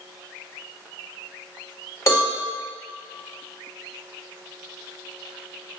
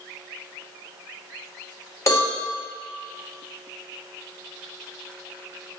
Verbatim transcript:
(no speech)